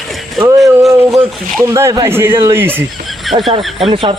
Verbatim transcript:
ওই ও কোন দামে পাইছি এই জন্য লইছি স্যার আপনি স্যার